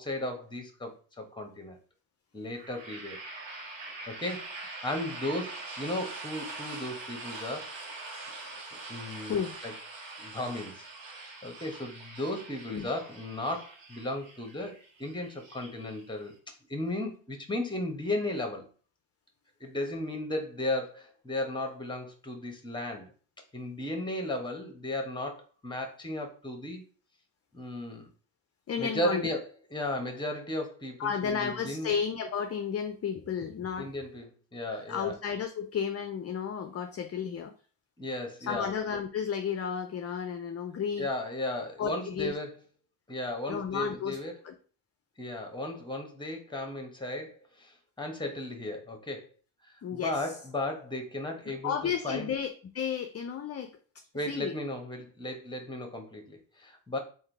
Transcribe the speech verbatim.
outside of this sub- subcontinent later period. Okay, and those, you know who who those people are, mm, Hmm. like Brahmins. Okay, so those peoples are not belong to the Indian subcontinental. In mean which means in D N A level, it doesn't mean that they are they are not belongs to this land. In D N A level, they are not matching up to the, mm, Indian majority continent. of, yeah, majority of peoples Uh, who then I lives was in saying about Indian people, not Indian people. Yeah, yeah, outsiders who came and you know got settled here. yes, Some yeah, other countries like Iraq, Iran, and you know Greek, yeah, yeah. Once they Portuguese. were, yeah, No, once they not they those were, people. yeah, once once they come inside and settled here. Okay, but Yes. but they cannot able to Obviously, find. they they you know like Wait, let me see. know. Wait, let let me know completely. But